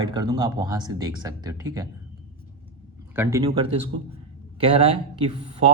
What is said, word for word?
Add कर दूंगा, आप वहाँ से देख सकते हो। ठीक है, कंटिन्यू करते इसको। कह रहा है कि फॉर